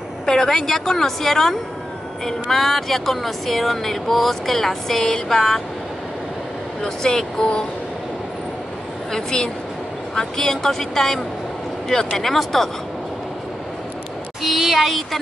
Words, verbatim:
Pero ven, ya conocieron el mar, ya conocieron el bosque, la selva, lo seco, en fin, aquí en Coffee Time lo tenemos todo. Y ahí tenemos